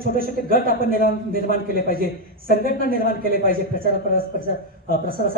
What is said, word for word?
छोटे छोटे गट आपण निर्माण केले पाहिजे, संघटना निर्माण केले पाहिजे प्रचार प्रसार